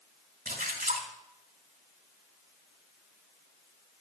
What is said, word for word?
(no speech)